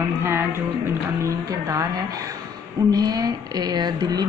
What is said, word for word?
हैं जो इनका मेन किरदार है, उन्हें दिल्ली